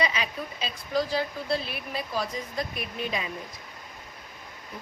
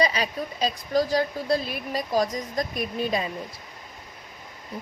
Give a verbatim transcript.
The acute exposure to the lead may cause the kidney damage.